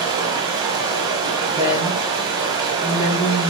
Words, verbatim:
then